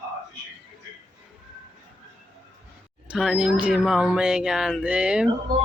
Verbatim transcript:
Tanemciğimi almaya geldim.